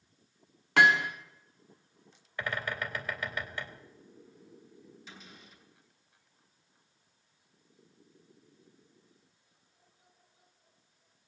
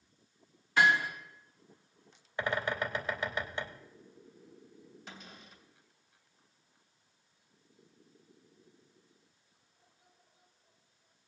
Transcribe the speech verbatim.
(no speech)